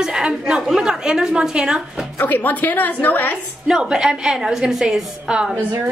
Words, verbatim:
Um, no, oh my god, and there's Montana. Okay, Montana has no S. No, but M N I was gonna say is um, Missouri.